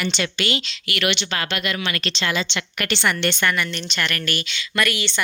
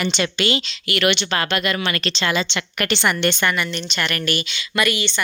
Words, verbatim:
అని చెప్పి ఈరోజు బాబాగారు మనకి చాలా చక్కటి సందేశాన్ని అందించారండి. మరి ఈ